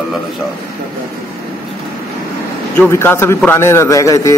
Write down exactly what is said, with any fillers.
जो विकास अभी पुराने रह गए थे